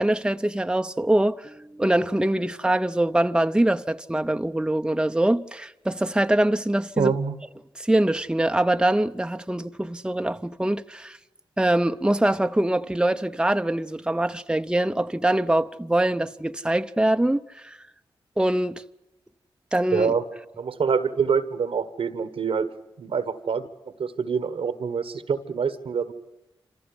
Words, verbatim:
Ende stellt sich heraus, so, oh, und dann kommt irgendwie die Frage so, wann waren Sie das letzte Mal beim Urologen oder so, dass das halt dann ein bisschen, das ist diese oh. provozierende Schiene, aber dann, da hatte unsere Professorin auch einen Punkt, ähm, muss man erstmal gucken, ob die Leute, gerade wenn die so dramatisch reagieren, ob die dann überhaupt wollen, dass sie gezeigt werden und dann... Ja, da muss man halt mit den Leuten dann auch reden und die halt einfach fragen, ob das für die in Ordnung ist. Ich glaube, die meisten werden